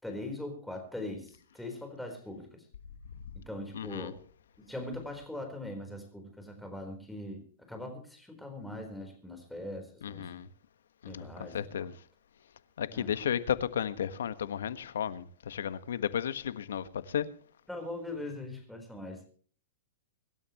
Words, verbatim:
três ou quatro, três, três faculdades públicas. Então, Uhum. tipo, tinha muita particular também, mas as públicas acabaram que acabavam que se juntavam mais, né? Tipo, nas festas, nos Uhum. É, com debates e certeza. tal. Aqui, deixa eu ver que tá tocando o interfone, eu tô morrendo de fome. Tá chegando a comida, depois eu te ligo de novo, pode ser? Tá bom, beleza, a gente conversa mais.